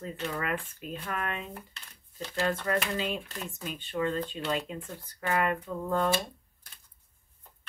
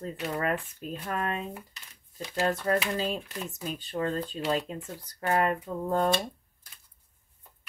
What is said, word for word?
leave the rest behind. If it does resonate, please make sure that you like and subscribe below.